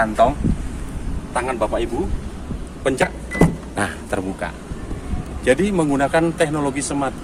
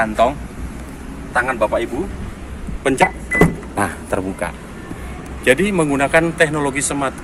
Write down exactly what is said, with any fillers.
Kantong tangan Bapak Ibu, pencet, nah terbuka. Jadi menggunakan teknologi smart